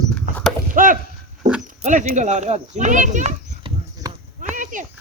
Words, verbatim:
ભલે સિંગલ આવે સિંગલ